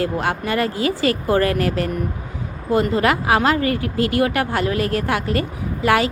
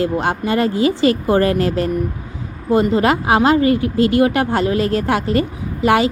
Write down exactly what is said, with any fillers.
দেব, আপনারা গিয়ে চেক করে নেবেন। বন্ধুরা, আমার ভিডিওটা ভালো লেগে থাকলে লাইক